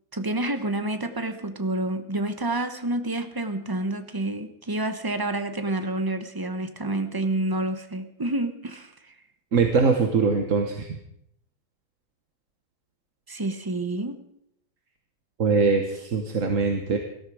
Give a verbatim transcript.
¿Tú tienes alguna meta para el futuro? Yo me estaba hace unos días preguntando qué, qué iba a hacer ahora que terminar la universidad, honestamente, y no lo sé. Metas a futuro, entonces. Sí, sí. Pues, sinceramente.